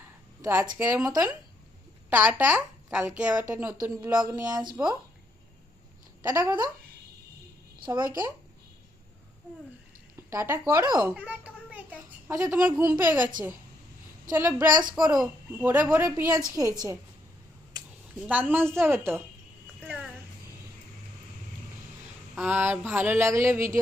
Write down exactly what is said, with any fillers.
তো আজকের মতন টাটা, কালকে আবার একটা নতুন ব্লগ নিয়ে আসবো। টাটা করে দাও সবাইকে, টাটা করো। আচ্ছা তোমার ঘুম পেয়ে গেছে, চলো ব্রাশ করো, ভোরে ভোরে পেঁয়াজ খেয়েছে, দাঁত মাজতে হবে তো। আর ভালো লাগলে ভিডিও